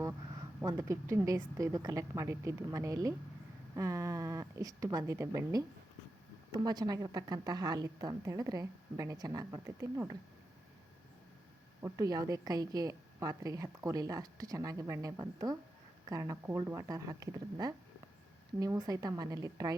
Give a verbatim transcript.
ಒಂದು ಫಿಫ್ಟೀನ್ ಡೇಸ್ದು ಇದು ಕಲೆಕ್ಟ್ ಮಾಡಿಟ್ಟಿದ್ವಿ ಮನೆಯಲ್ಲಿ. ಇಷ್ಟು ಬಂದಿದೆ ಬೆಣ್ಣೆ. ತುಂಬ ಚೆನ್ನಾಗಿರ್ತಕ್ಕಂಥ ಹಾಲಿತ್ತು ಅಂತ ಹೇಳಿದ್ರೆ ಬೆಣ್ಣೆ ಚೆನ್ನಾಗಿ ಬರ್ತೈತಿ ನೋಡಿರಿ. ಒಟ್ಟು ಯಾವುದೇ ಕೈಗೆ ಪಾತ್ರೆಗೆ ಹತ್ಕೊಳ್ಳಿಲ್ಲ, ಅಷ್ಟು ಚೆನ್ನಾಗಿ ಬೆಣ್ಣೆ ಬಂತು. ಕಾರಣ ಕೋಲ್ಡ್ ವಾಟರ್ ಹಾಕಿದ್ರಿಂದ ನೀವು ಸಹಿತ ಮನೇಲಿ ಟ್ರೈ